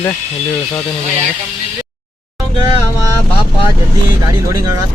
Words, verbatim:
ಇಲ್ಲಿ ಹೊಸದನ್ನು ಆವಾಗ ಬಾಪ ಜಲ್ದಿ ಗಾಡಿ ಲೋಡಿಂಗ್ ಆಗ